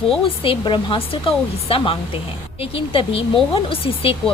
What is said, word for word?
वो उससे ब्रह्मास्त्र का वो हिस्सा मांगते हैं, लेकिन तभी मोहन उस हिस्से को